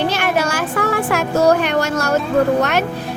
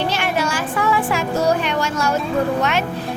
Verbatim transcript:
Ini adalah salah satu hewan laut buruan